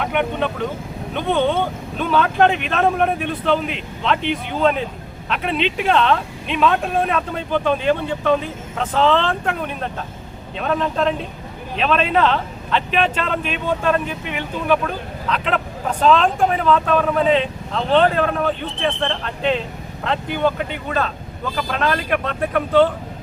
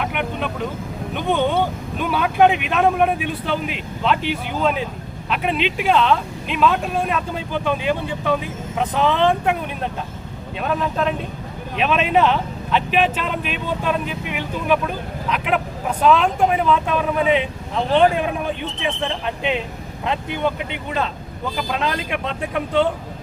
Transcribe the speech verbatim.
మాట్లాడుతున్నప్పుడు నువ్వు నువ్వు మాట్లాడే విధానంలోనే తెలుస్తూ ఉంది వాట్ ఈజ్ యూ అనేది. అక్కడ నీట్గా నీ మాటల్లోనే అర్థమైపోతా ఉంది. ఏమని చెప్తా ఉంది? ప్రశాంతంగా ఉన్నిందట. ఎవరన్నా అంటారండి? ఎవరైనా అత్యాచారం చేయబోతారని చెప్పి వెళ్తూ ఉన్నప్పుడు అక్కడ ప్రశాంతమైన వాతావరణం అనే ఆ వర్డ్ ఎవరైనా యూజ్ చేస్తారా అంటే ప్రతి ఒక్కటి కూడా ఒక ప్రణాళిక బద్ధకంతో